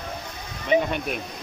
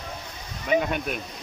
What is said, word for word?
Venga, gente.